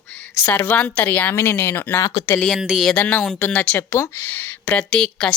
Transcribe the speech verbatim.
సర్వాంతర్యామిని నేను. నాకు తెలియంది ఏదన్నా ఉంటుందా చెప్పు? ప్రతి కష్ట